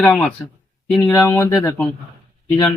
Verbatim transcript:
গ্রাম আছে, তিন গ্রামের মধ্যে দেখুন ডিজাইন